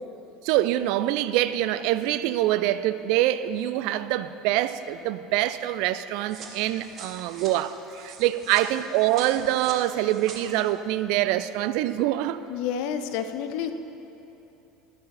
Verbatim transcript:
So you normally get, you know, everything over there. Today you have the best the best of restaurants in uh, Goa. Like, I think all the celebrities are opening their restaurants in Goa. Yes, definitely.